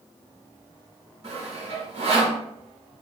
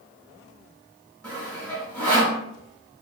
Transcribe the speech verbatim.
(no speech)